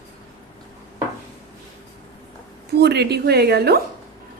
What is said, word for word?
পুর রেডি হয়ে গেল।